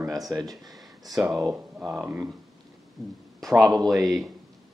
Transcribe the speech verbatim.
message. So um, probably